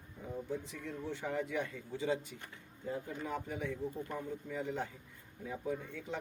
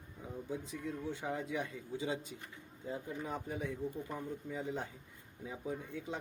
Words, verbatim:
बनसीगीर गोशाळा जी आहे गुजरातची, त्याकडनं आपल्याला हे गोकोपामृत मिळालेलं आहे आणि आपण एक लाख